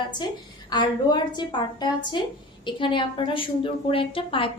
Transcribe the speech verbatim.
আছে। আর লোয়ার যে পার্টটা আছে এখানে আপনারা সুন্দর করে একটা পাইপ